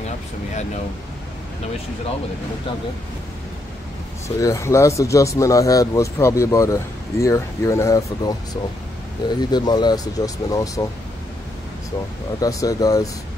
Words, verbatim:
ups, and we had no no issues at all with it. It worked out good. So yeah, last adjustment I had was probably about a year, year and a half ago. So yeah, he did my last adjustment also. So like I said, guys,